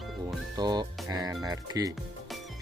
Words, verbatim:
untuk energi.